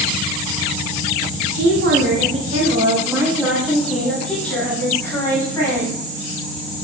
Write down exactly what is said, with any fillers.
He wondered if the envelope might not contain a picture of his kind friend.